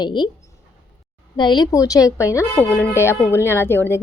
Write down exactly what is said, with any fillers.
daily పూజ చేయకపోయినా పువ్వులు ఉంటాయి, ఆ పువ్వుల్ని అలా దేవుడి దగ్గర